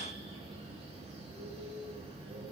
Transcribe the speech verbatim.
(no speech)